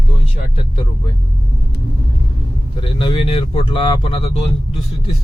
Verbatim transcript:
दोनशे अठ्याहत्तर रुपये. तर नवीन एअरपोर्टला आपण आता दोन दुसरी तिसरी